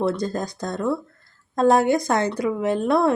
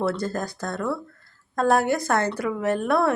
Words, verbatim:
పూజ చేస్తారు. అలాగే సాయంత్రం వేళలో